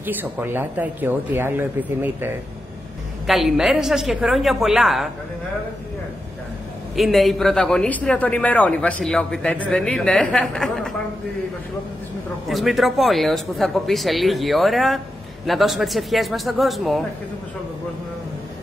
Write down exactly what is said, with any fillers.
και σοκολάτα και ό,τι άλλο επιθυμείτε. Καλημέρα σας και χρόνια πολλά. Καλημέρα, κυρία. Είναι η πρωταγωνίστρια των ημερών η Βασιλόπιτα, έτσι δεν είναι? Εδώ να πάρουμε τη Βασιλόπιτα της Μητροπόλεως. Της Μητροπόλεως που θα αποπεί σε λίγη ώρα. Να δώσουμε τις ευχές μας στον κόσμο.